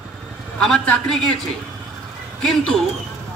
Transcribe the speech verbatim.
আমার চাকরি গিয়েছে, কিন্তু